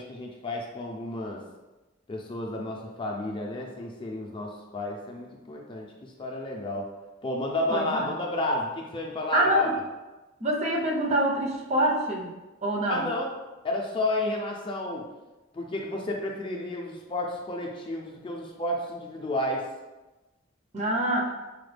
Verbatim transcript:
que a gente faz com algumas pessoas da nossa família, né? Sem serem os nossos pais, isso é muito importante. Que história legal. Pô, manda lá, manda brasa. O que, que você vai falar? Ah, não. Você ia perguntar outro esporte ou não? Ah, não. Era só em relação... Por que, que você preferiria os esportes coletivos do que os esportes individuais? Ah...